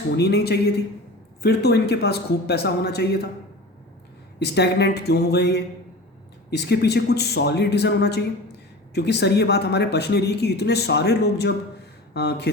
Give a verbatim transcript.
होनी नहीं चाहिए थी, फिर तो इनके पास खूब पैसा होना चाहिए था। स्टैग्नेंट क्यों हो गए ये? इसके पीछे कुछ सॉलिड रीज़न होना चाहिए, क्योंकि सर ये बात हमारे पछ नहीं रही कि इतने सारे लोग जब खेती